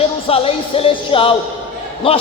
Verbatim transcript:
Jerusalém celestial. Nós